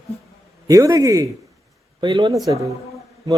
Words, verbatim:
येऊ दे की पहिलवानच आहे ते.